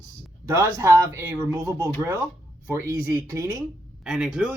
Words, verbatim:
Does have a removable grill for easy cleaning and includes